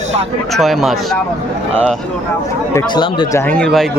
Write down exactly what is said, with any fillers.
ছয় মাস। দেখছিলাম যে জাহাঙ্গীর ভাই